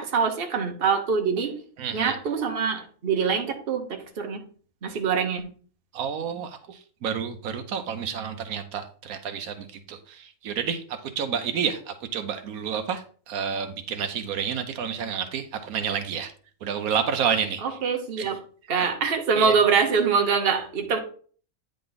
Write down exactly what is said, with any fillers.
sausnya kental tuh, jadi mm-hmm. nyatu sama jadi lengket tuh teksturnya nasi gorengnya. Oh, aku baru baru tahu kalau misalnya ternyata ternyata bisa begitu. Yaudah deh, aku coba ini ya, aku coba dulu apa uh, bikin nasi gorengnya, nanti kalau misalnya nggak ngerti aku nanya lagi ya. Udah udah lapar soalnya nih. Oke, siap Kak. Semoga yeah. berhasil, semoga nggak hitam.